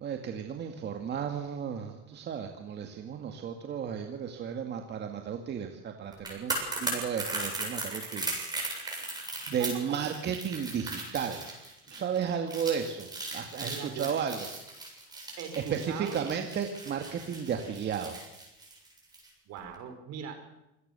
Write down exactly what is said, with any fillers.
Oye, queriéndome informar, tú sabes, como le decimos nosotros ahí en Venezuela, ma- para matar un tigre, o sea, para tener un dinero extra, decimos matar un tigre. Del marketing digital. ¿Tú sabes algo de eso? ¿Has, has escuchado algo? Específicamente, marketing de afiliados. Wow, mira,